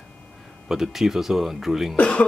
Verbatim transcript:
but the teeth also drooling.